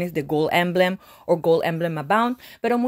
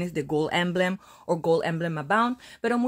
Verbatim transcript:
is the gold emblem or gold emblem abound. Pero